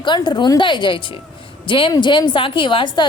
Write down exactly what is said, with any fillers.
કંઠ રૂંધાઈ જાય છે. જેમ જેમ સાખી વાંચતા